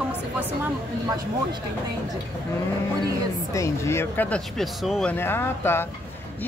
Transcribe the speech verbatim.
como se fosse uma, umas moscas, entende? Hum, por isso. Entendi. É por causa das pessoas, né? Ah, tá.